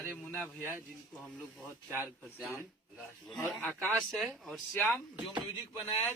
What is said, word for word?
हमारे मुन्ना भैया जिनको हम लोग बहुत प्यार करते हैं, और आकाश है और श्याम जो म्यूजिक बनाया